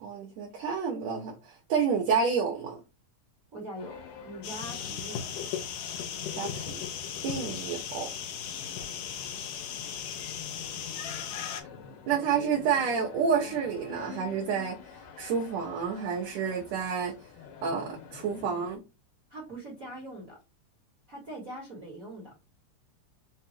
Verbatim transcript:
哦，你现在看不到它，但是你家里有吗？我家有，你家肯定有，你家肯定有。那它是在卧室里呢，还是在书房，还是在呃厨房？它不是家用的，它在家是没用的。